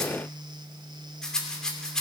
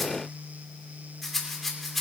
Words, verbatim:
(no speech)